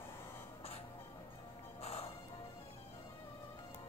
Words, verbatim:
(no speech)